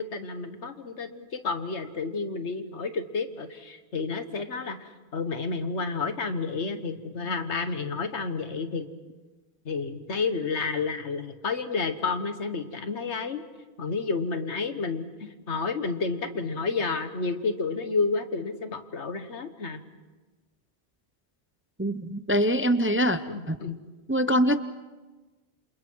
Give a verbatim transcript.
tình là mình có thông tin, chứ còn bây giờ tự nhiên mình đi hỏi trực tiếp thì nó sẽ nói là ừ, mẹ mày hôm qua hỏi tao vậy thì à, ba mày hỏi tao vậy thì thì thấy là là là có vấn đề, con nó sẽ bị cảm thấy ấy. Còn ví dụ mình ấy mình hỏi, mình tìm cách mình hỏi dò, nhiều khi tụi nó vui quá, tụi nó sẽ bộc lộ ra hết hả. Đấy em thấy à, nuôi con cái